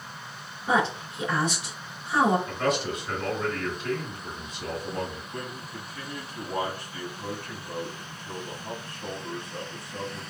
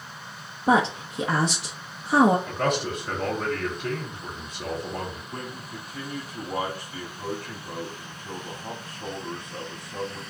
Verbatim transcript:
But, he asked, how Augustus had already obtained for himself among Clinton continued to watch the approaching boat until the humped shoulders of the submarine